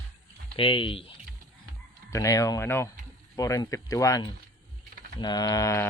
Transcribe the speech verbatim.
Okay, ito na yung ano four M fifty-one na